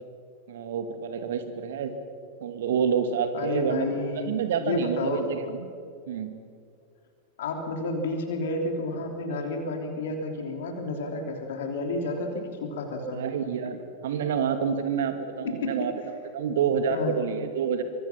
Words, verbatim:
हाँ, ऊपर वाले का भाई शुक्र है, उन लो, वो लोग साथ थे, अरे वरना भाई, मतलब मैं जाता ये नहीं हूँ मतलब बताओ, ऐसे कहता हूँ। हम्म। आप मतलब बीच में गए थे तो वहां आपने नारियल पानी पिया था कि नहीं? वहां का नजारा कैसा था? हरियाली ज्यादा थी कि सूखा था सब? भाई यार, हमने ना वहाँ कम से कम मैं आपको बताऊं, हमने वहाँ पे कम से कम दो हजार फोटो हाँ। लिए, दो हजार।